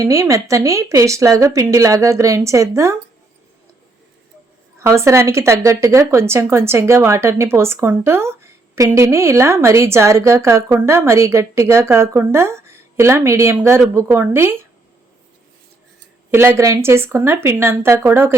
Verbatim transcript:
మెత్తని పేస్ట్ లాగా పిండిలాగా గ్రైండ్ చేద్దాం. అవసరానికి తగ్గట్టుగా కొంచెం కొంచెంగా వాటర్ని పోసుకుంటూ పిండిని ఇలా మరీ జారుగా కాకుండా మరీ గట్టిగా కాకుండా ఇలా మీడియంగా రుబ్బుకోండి. ఇలా గ్రైండ్ చేసుకున్న పిండి అంతా కూడా ఒక